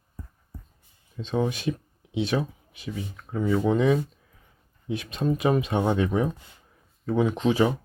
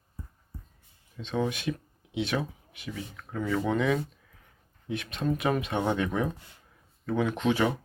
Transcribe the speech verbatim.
그래서 십이죠? 십이. 그럼 요거는 이십삼 점 사가 되고요. 요거는 구죠?